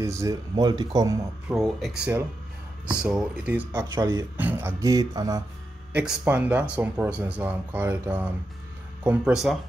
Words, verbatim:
is the Multicom Pro X L. So it is actually a gate and a expander. Some persons um, call it um, compressor.